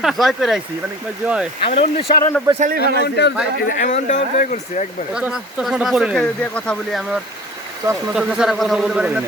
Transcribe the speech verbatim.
জয় করে আইছি মানে জয় আমরা উনিশশো আটানব্বই সালে অ্যামাউন্টটা জয় করছি একবার চশমাটা পরে দিয়ে কথা বলি আমার চশমা চশমা ছাড়া কথা বলতে পারি না